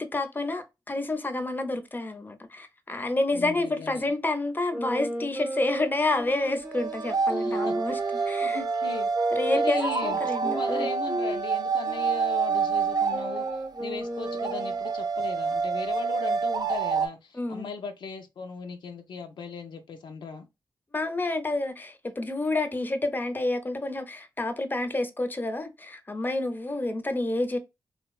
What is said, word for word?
పూర్తి కాకపోయినా కనీసం సగమన్నా దొరుకుతాయనమాట. ఆహ్, నేను నిజంగా ఇప్పుడు హ్మ్. ప్రెజెంట్ అంతా బాయ్స్ టీ షర్ట్స్ ఏవున్నాయో అవే వేసుకుంటా చెప్పాలంటే ఆల్మోస్ట్. ఓకే. రేర్ మరి కేసెస్‌లో ఒక మీ రెండు. మదర్ హ్మ్. ఏమనరా అండి? ఎందుకు అన్నయ్య డ్రెస్ వేసుకున్నావు? నువ్వు వేసుకోవచ్చు కదా! అని ఎప్పుడు చెప్పలేదా? అంటే వేరే వాళ్ళు గూడా అంటూ ఉంటారు గదా! హ్మ్. అమ్మాయిల బట్టలే ఏసుకో నువ్వు నీకెందుకు ఈ అబ్బాయిలే అని జెప్పేసి అనరా? మా అమ్మే అంటది గదా! ఎప్పుడు జూడు ఆ టీ షర్ట్, ప్యాంట్ ఎయకుండా కొంచెం టాపులు, ప్యాంట్లు ఏసుకోవచ్చు గదా! అమ్మాయి నువ్వు ఎంత నీ ఏజ్